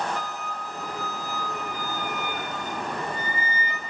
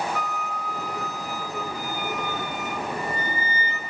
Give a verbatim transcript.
(no speech)